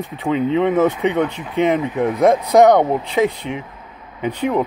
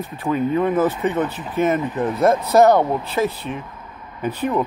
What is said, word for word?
Between you and those piglets you can, because that sow will chase you and she will